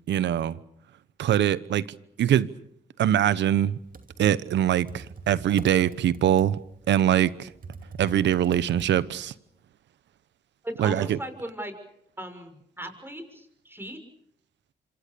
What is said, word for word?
you know, put it like you could imagine it in like everyday people and like everyday relationships. It's like almost I could, like when like um athletes cheat